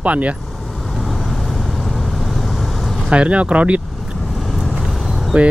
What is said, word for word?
depan ya. Akhirnya crowded.